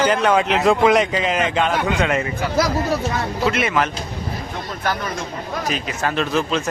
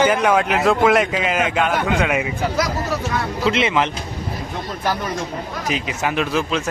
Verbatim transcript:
त्यांना वाटलं झोपुळला का गाळा तुमचा डायरेक्ट. कुठले माल? जोपूळ चांदोड. जोपूळ. ठीक आहे, चांदोड जोपूळचा